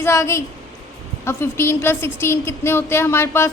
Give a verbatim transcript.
आ गई। अब fifteen plus sixteen कितने होते हैं हमारे पास,